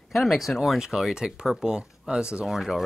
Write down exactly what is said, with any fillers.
Kind of makes an orange color. You take purple, well, this is orange already.